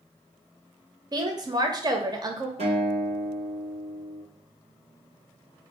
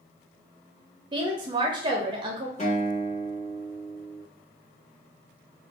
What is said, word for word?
Felix marched over to Uncle